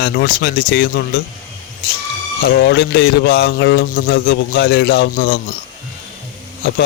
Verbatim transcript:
Announcement ചെയ്യുന്നുണ്ട്. റോഡിൻ്റെ ഇരുഭാഗങ്ങളിലും നിങ്ങൾക്ക് പൊങ്കാല ഇടാവുന്നതെന്ന്. അപ്പോൾ